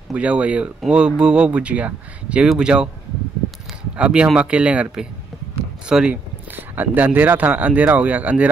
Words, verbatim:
बुझाओ ये वो वो बुझ गया, ये भी बुझाओ। अभी हम अकेले घर पे, सॉरी अंधेरा था, अंधेरा हो गया, अंधेरा